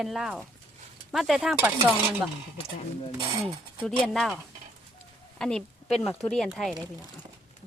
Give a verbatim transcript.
เป็นเล่ามาแต่ทางปากซองมันบอกนี่ทุเรียนเล่าอันนี้เป็นหมักทุเรียนไทยได้พี่น้อง